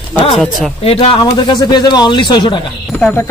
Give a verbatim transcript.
আচ্ছা আচ্ছা, এটা আমাদের কাছে পেয়ে যাবে অনলি ছয়শো টাকা।